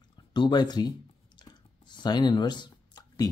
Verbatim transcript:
Two by three sine inverse T.